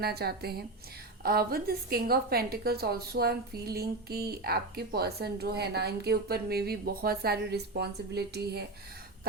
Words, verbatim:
चाहते हैं। With this king of pentacles also I am feeling कि आपके पर्सन जो है ना, इनके ऊपर में भी बहुत सारी रिस्पॉन्सिबिलिटी है।